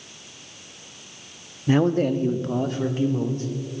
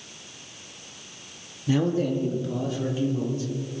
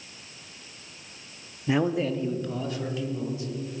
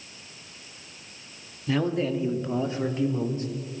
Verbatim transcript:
Now and then he would pause for a few moments,